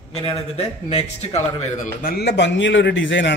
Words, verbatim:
ഇങ്ങനെയാണ് ഇതിന്റെ next colour വരുന്നത്. നല്ല ഭംഗിയുള്ള ഒരു ഡിസൈൻ ആണ്.